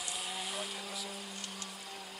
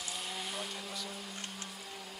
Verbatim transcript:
Roger, listen.